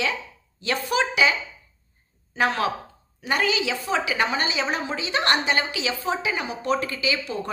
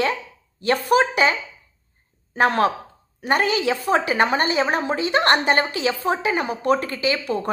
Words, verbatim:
எஃபோர்ட்டை நம்ம நிறைய எஃபோர்ட் நம்மளால எவ்வளவு முடியுதோ அந்த அளவுக்கு எஃபோர்ட்டை நம்ம போட்டுக்கிட்டே போகணும்.